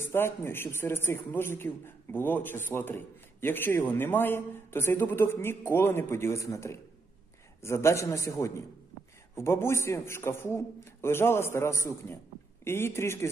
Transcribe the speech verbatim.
Достатньо, щоб серед цих множників було число три. Якщо його немає, то цей добуток ніколи не поділиться на три. Задача на сьогодні. В бабусі в шкафу лежала стара сукня. І її трішки